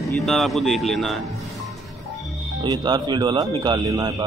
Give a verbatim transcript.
ये तार आपको देख लेना है और ये तार फील्ड वाला निकाल लेना है।